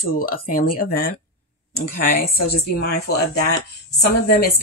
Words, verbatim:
to a family event. Okay, so just be mindful of that. Some of them it's